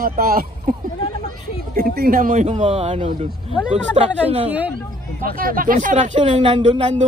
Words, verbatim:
mga tao. Wala namang shade. Tingnan mo yung mga ano doon. Construction ng, baka, baka construction ng nandun, nandun.